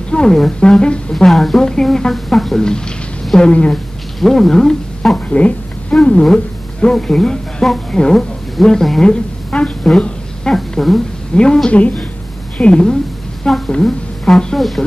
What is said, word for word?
Victoria service via Dorking and Sutton, turning at Warnham, Oxley, Homewood, Dorking, Box Hill, Leatherhead, Ashford, Epsom, Newell East, Cheam, Sutton, Carshalton,